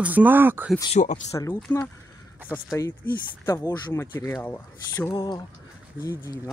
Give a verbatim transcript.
знак, и все абсолютно состоит из того же материала. Все едино.